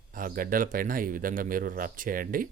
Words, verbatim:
ఆ గడ్డల పైన ఈ విధంగా మీరు రబ్ చేయండి.